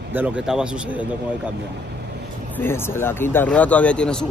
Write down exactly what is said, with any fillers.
de lo que estaba sucediendo con el camión. Fíjense, la quinta rueda todavía tiene su